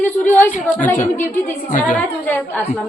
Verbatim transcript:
চুরি হয়েছে, কত লাগে আমি ডিউটি দিয়েছি, সারা রাত আসলাম।